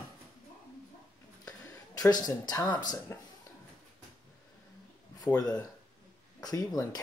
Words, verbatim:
Tristan Thompson for the Cleveland